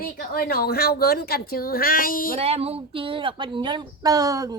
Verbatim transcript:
นี่ก็เอ้ยน้องเฮาเกินกันชื่อให้บ่ได้มุงจือกับเป็นเงินเติง